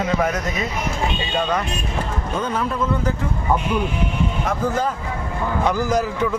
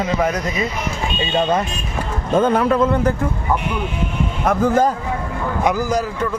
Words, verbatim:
বাইরে থেকে এই দাদা দাদা নামটা বলবেন তো একটু। আব্দুল আব্দুল্লাহ আব্দুল্লাহ টোটো